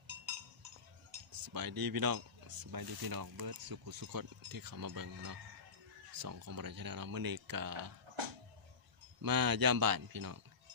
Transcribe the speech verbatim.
สบายดีพี่น้องสบายดีพี่น้องเบิร์ดสุขุสุขคนที่เข้ามาเบิ่งเนาะสองของบริษัทเราเมื่อนี้กะมายามบ้านพี่น้อง